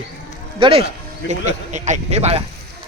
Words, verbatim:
गणेश हे बाळा